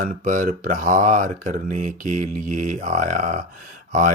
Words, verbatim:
पर प्रहार करने के लिए आया आया